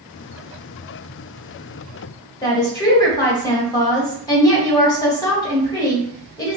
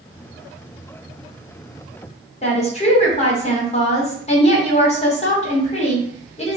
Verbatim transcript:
"That is true," replied Santa Claus, "and yet you are so soft and pretty, it is